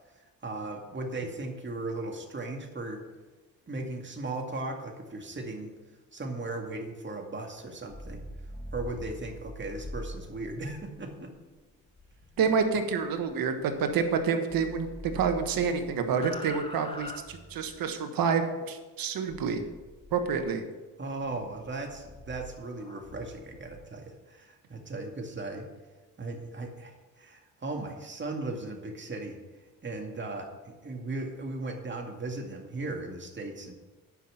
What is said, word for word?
Uh, would they think you're a little strange for making small talk, like if you're sitting somewhere waiting for a bus or something? Or would they think, okay, this person's weird? They might think you're a little weird, but but they but they they, wouldn't, they probably wouldn't say anything about it. They would probably just just reply suitably, appropriately. Oh, well, that's that's really refreshing. I gotta tell you, I tell you because I, I I oh, my son lives in a big city, and uh, we we went down to visit him here in the States, and